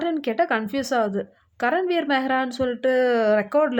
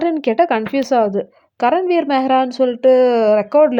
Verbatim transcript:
டாக்டர்னு கேட்டால் கன்ஃபியூஸ் ஆகுது. கரண்வீர் மெஹ்ரான்னு சொல்லிட்டு ரெக்கார்டில்